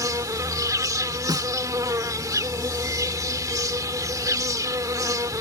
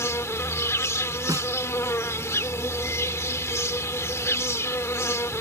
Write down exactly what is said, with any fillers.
(no speech)